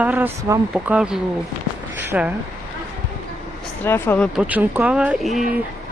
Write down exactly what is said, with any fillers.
Зараз вам покажу ще стрефа випочинкова і